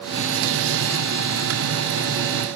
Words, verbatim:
(no speech)